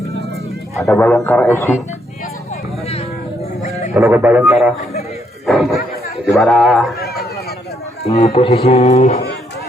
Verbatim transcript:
Ada Bayangkara F C. Kalau ke Bayangkara, di mana di posisi